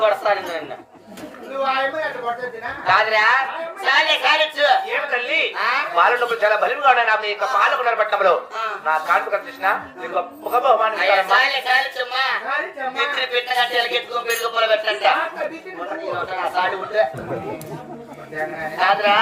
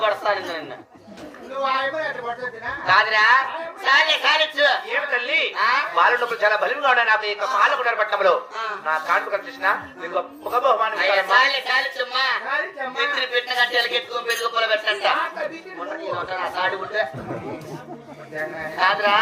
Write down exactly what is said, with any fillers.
కొడతాను నిన్న నువ్వు ఆయమని అట్లా కొడతాదినా కాదురా సాలే కాలిచ్చు ఏం తల్లి బాలుడు చాలా బలిగా ఉన్నాడు ఆమె ఇక పాలకుల పట్టణంలో నా కాళ్ళు కృష్ణ నీకు గొప్ప బహుమానం ఇస్తాను సాలే కాలిచ్చమ్మా బిక్రి పెట్టనంటే ఎల్కెట్టుకో పెట్టుకో పొల పెట్టంట మన ఈ ఒక సాడు ఉంటే కాదురా